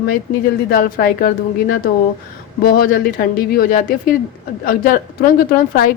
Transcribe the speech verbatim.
मैं इतनी जल्दी दाल फ्राई कर दूंगी ना तो बहुत जल्दी ठंडी भी हो जाती है, फिर अगर तुरंत के तुरंत फ्राई